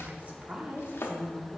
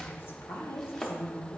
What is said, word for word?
Surprise, it's a